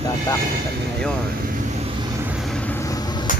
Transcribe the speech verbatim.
Tatakbo kami ngayon.